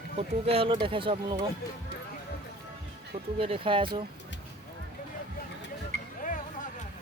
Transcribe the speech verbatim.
ফটোকে হ'লেও দেখাইছোঁ আপোনালোকক ফটোকে দেখাই আছোঁ